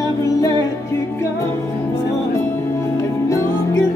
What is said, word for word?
Never let you go.